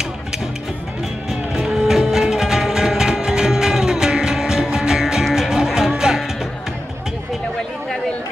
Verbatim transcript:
(no speech)